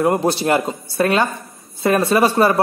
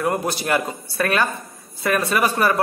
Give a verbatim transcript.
ரொம்ப பூஸ்டிங்கா இருக்கும். சரிங்களா? சரி, நம்ம சிலபஸ்க்குள்ள